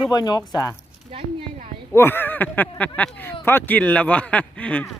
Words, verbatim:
คือบ่ยกซะย้ายเมียหลายโอ้พอกินแล้วบ่